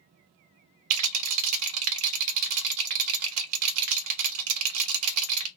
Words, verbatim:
(no speech)